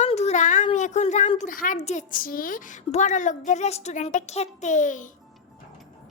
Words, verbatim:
বন্ধুরা, আমি এখন রামপুর হাট যাচ্ছি বড় লোকদের রেস্টুরেন্টে খেতে।